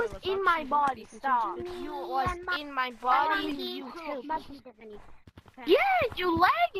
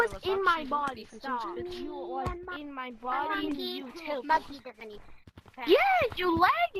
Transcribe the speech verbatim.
was in my body. Stop. You was in my body. You take. Yeah, you lagging.